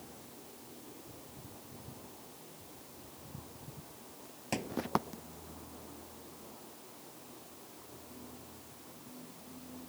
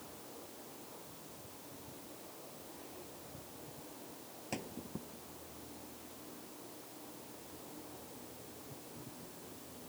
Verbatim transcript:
(no speech)